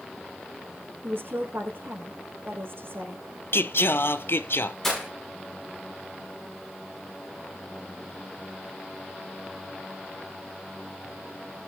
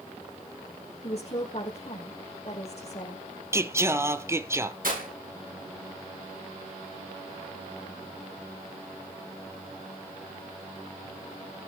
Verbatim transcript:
He was killed by the cat, that is to say. Good job, good job.